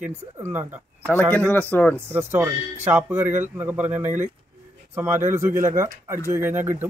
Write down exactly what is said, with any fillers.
Restaurant shop കറികൾ എന്നൊക്കെ പറഞ്ഞിട്ടുണ്ടെങ്കിൽ സൊമാറ്റോയിൽ സ്വിഗ്ഗിയിലൊക്കെ അടിച്ചു പോയി കഴിഞ്ഞാൽ കിട്ടും.